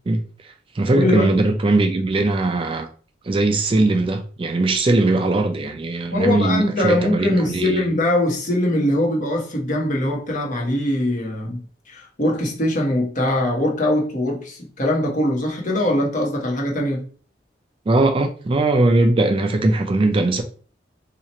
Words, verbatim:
مم. انا فاكر كان كل المدرب كمان بيجيب لنا زي السلم ده، يعني مش سلم يبقى على الارض، يعني هو بقى نعمل انت شويه تمارين ممكن السلم حواليه. ده والسلم اللي هو بيبقى واقف في الجنب اللي هو بتلعب عليه ورك ستيشن وبتاع ورك اوت وورك، الكلام ده كله صح كده ولا انت قصدك على حاجة تانية؟ اه اه اه نبدا، انا فاكر ان احنا كنا نبدا نسال